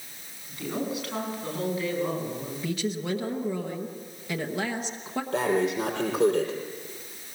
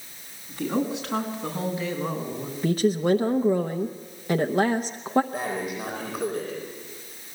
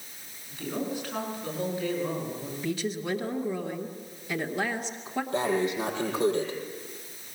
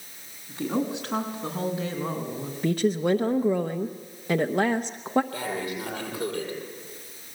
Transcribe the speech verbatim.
The oaks talked the whole day long. Beeches went on growing, and at last quite... Batteries not included.